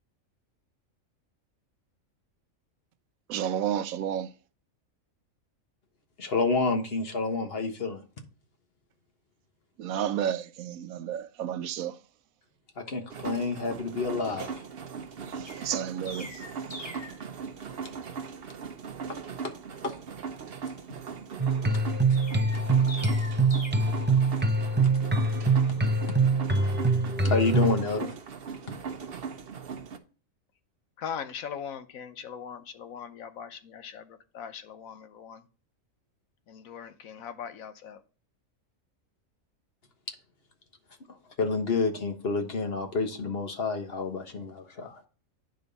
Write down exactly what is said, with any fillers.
Shalom, shalom. Shalom, King Shalom. How you feeling? Not bad, King. Not bad. How about yourself? I can't complain. Happy to be alive. Same, brother. How you doing, Elder? Khan, Shalom, King. Shalom, Shalom. Yabashim, Yashai, Brakatah. Shalom, everyone. Enduring, King. How about yourself? Feeling good, King. Feeling good. All praise to the Most High. How about you, Yahusha?